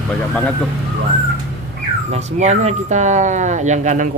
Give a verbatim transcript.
banyak banget tuh. Nah semuanya kita yang kanan